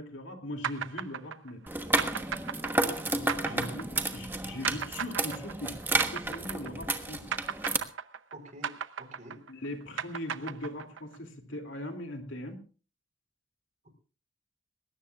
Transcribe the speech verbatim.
Le rap, moi j'ai vu le rap, mais j'ai vu surtout, surtout, surtout le rap français. Ok, ok. Les premiers groupes de rap français c'était I A M et N T M.